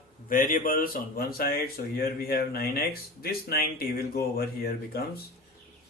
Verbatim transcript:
variables on one side. So here we have nine x. This ninety will go over here, becomes